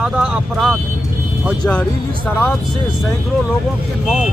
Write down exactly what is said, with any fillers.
ज्यादा अपराध और जहरीली शराब से सैकड़ों लोगों की मौत।